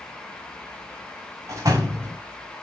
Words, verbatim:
(no speech)